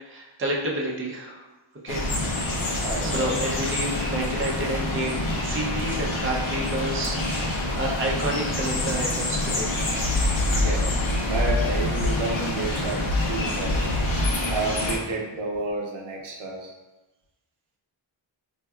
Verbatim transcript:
collectability. Okay, so I believe nineteen ninety-nine game C Ds and card readers are iconic collector items today. Yes, but in two thousand they started choosing them. Uh, printed covers and extras.